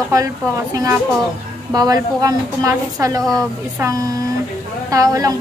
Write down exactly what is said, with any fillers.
Lokal po kasi nga po, bawal po kami pumasok sa loob. Isang tao lang